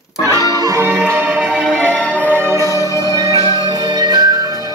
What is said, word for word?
(no speech)